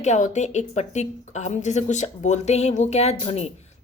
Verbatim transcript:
क्या होते हैं, एक पट्टी हम जैसे कुछ बोलते हैं वो क्या है ध्वनि,